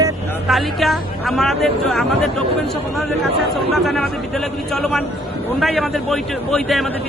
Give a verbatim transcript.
তালিকা আমাদের আমাদের ডকুমেন্টস সব ওনাদের কাছে আছে, ওনারা জানে আমাদের বিদ্যালয়গুলি চলমান, ওনারাই আমাদের বই বই দেয় আমাদের